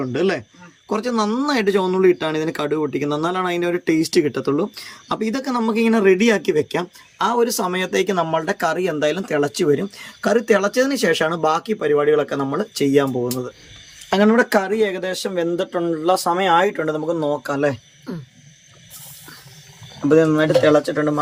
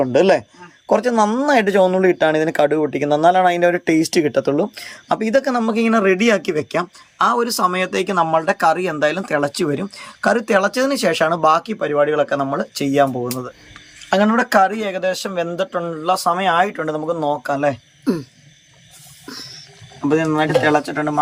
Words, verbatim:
ഉണ്ട് അല്ലേ. കുറച്ച് നന്നായിട്ട് ചുവന്നുള്ളി ഇട്ടാണ് ഇതിന് കടുക് പൊട്ടിക്കുന്നത്, എന്നാലാണ് അതിൻ്റെ ഒരു ടേസ്റ്റ് കിട്ടത്തുള്ളൂ. അപ്പോൾ ഇതൊക്കെ നമുക്കിങ്ങനെ റെഡിയാക്കി വെക്കാം. ആ ഒരു സമയത്തേക്ക് നമ്മളുടെ കറി എന്തായാലും തിളച്ച് വരും. കറി തിളച്ചതിന് ശേഷമാണ് ബാക്കി പരിപാടികളൊക്കെ നമ്മൾ ചെയ്യാൻ പോകുന്നത്. അങ്ങനെ നമ്മുടെ കറി ഏകദേശം വെന്തിട്ടുള്ള സമയമായിട്ടുണ്ട്, നമുക്ക് നോക്കാം അല്ലേ. അപ്പോൾ ഇത് നന്നായിട്ട് തിളച്ചിട്ടുണ്ട്.